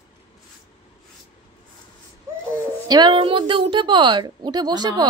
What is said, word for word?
এবার ওর মধ্যে উঠে পড়, উঠে বসে পড়।